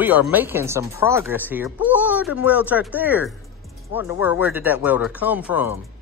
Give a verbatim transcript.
We are making some progress here. Boy, them welds right there. Wonder where, where did that welder come from?